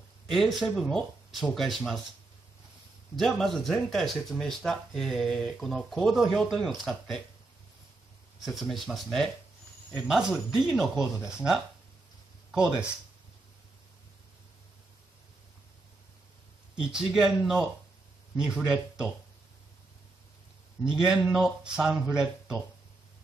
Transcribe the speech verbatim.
エーセブン を紹介します。じゃあまず前回説明した、えー、このコード表というのを使って説明しますね。えまず D のコードですが、こうです。いち弦のにフレット、に弦のさんフレット、